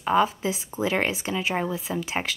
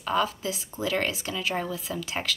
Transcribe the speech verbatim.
off. This glitter is going to dry with some texture